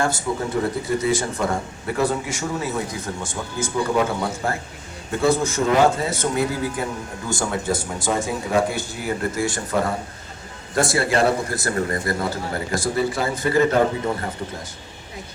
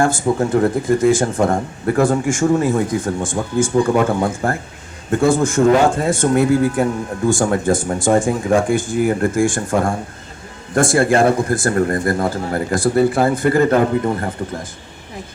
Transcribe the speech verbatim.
I've spoken to Hrithik, Ritesh and Farhan because उनकी शुरू नहीं हुई थी फिल्म उस वक्त. We spoke about a month back because वो शुरुआत है, so maybe we can do some adjustment. So I think Rakesh ji and Ritesh and Farhan ten या eleven को फिर से मिल रहे हैं. They're not in America, so they'll try and figure it out. We don't have to clash.